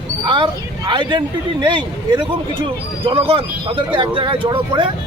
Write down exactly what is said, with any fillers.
আর identity নেই এরকম কিছু জনগণ তাদেরকে এক জায়গায় জড়ো করে